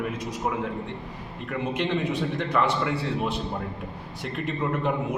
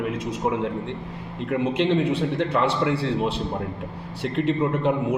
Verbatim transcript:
వెళ్ళి చూసుకోవడం జరిగింది. ఇక్కడ ముఖ్యంగా మీరు చూసినట్లయితే transparency is most important. Security protocol